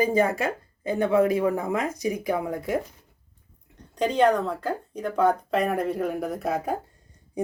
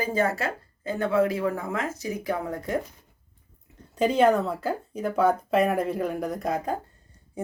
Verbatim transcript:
தெரிஞ்சாக்கள் என்ன பகுதி பண்ணாமல் சிரிக்காமலுக்கு தெரியாத மக்கள் இதை பார்த்து பயனடைவீர்கள் என்றதுக்காக